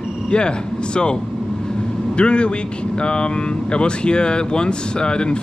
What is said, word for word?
yeah, so during the week um, I was here once. I didn't